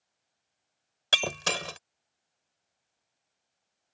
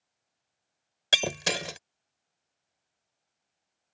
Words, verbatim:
(no speech)